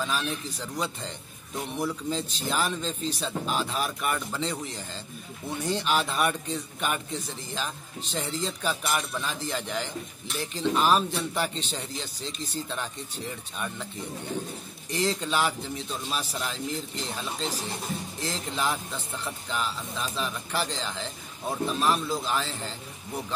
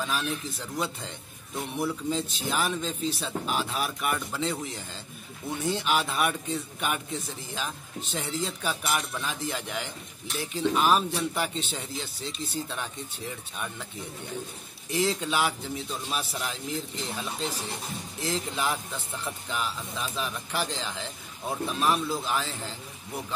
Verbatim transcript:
बनाने की ज़रूरत है। तो मुल्क में छियानवे फीसद आधार कार्ड बने हुए हैं, उन्हीं आधार के कार्ड के जरिए शहरियत का कार्ड बना दिया जाए, लेकिन आम जनता की शहरियत से किसी तरह की छेड़छाड़ न किया जाए। एक लाख जमीयत उलमा सराय मीर के हलके से एक लाख दस्तखत का अंदाज़ा रखा गया है और तमाम लोग आए हैं वो